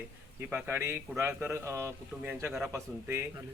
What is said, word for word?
ही पाकाडी कुडाळकर कुटुंबियांच्या घरापासून ते